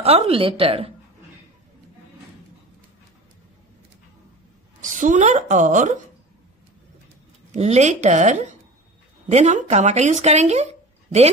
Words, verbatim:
or later. Sooner or later. Then हम कामा का use करेंगे.